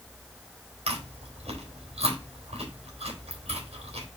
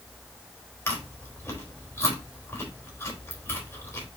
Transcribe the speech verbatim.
(no speech)